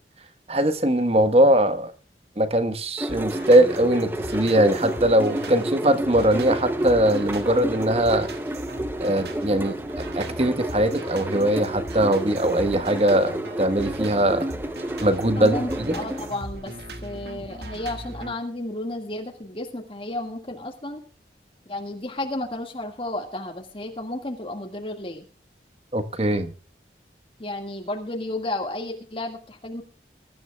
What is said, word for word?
حاسس ان الموضوع ما كانش مستاهل قوي انك تسيبيها، يعني حتى لو كانش ينفع تمرنيها حتى لمجرد انها آه، يعني اكتيفيتي في حياتك او هواية، حتى هوبي او اي حاجة تعملي فيها مجهود بدني في ممكن اه ايدك. طبعا، بس آه، هي عشان انا عندي مرونة زيادة في الجسم، فهي ممكن اصلا، يعني دي حاجة ما كانوش يعرفوها وقتها، بس هي كان ممكن تبقى مضرة ليا. اوكي. يعني برضو اليوجا او اي لعبة بتحتاج